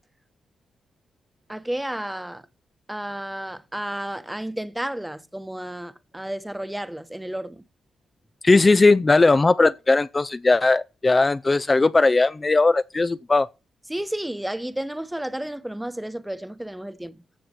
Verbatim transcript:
¿A qué? A, a, a, a intentarlas, como a, a desarrollarlas en el horno. Sí, sí, sí, dale, vamos a practicar entonces. Ya, ya, entonces salgo para allá en media hora, estoy desocupado. Sí, sí, aquí tenemos toda la tarde y nos ponemos a hacer eso, aprovechemos que tenemos el tiempo.